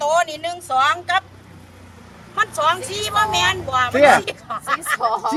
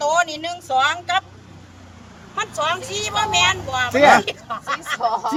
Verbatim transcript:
โตนี่หนึ่งสองกับมันสองสี่บ่แม่นบ่มันสี่สอง